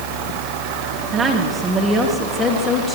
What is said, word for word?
And I know somebody else that said so